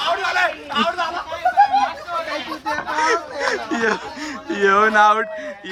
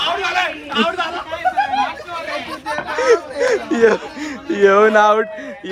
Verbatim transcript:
येऊन आउट